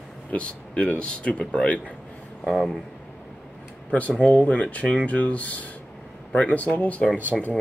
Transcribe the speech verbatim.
Just, it is stupid bright. Um, press and hold and it changes brightness levels down to something